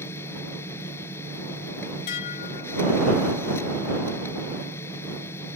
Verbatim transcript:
(no speech)